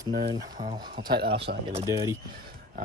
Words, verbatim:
And then I'll, I'll take that off so I don't get it dirty.